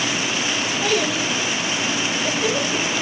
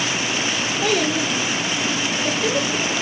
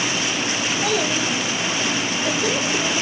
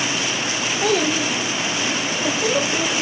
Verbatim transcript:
Ayun.